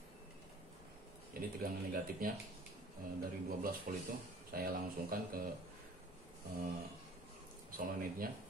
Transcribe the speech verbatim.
Jadi tegangan negatifnya e, dari dua belas volt itu saya langsungkan ke e, solenoidnya.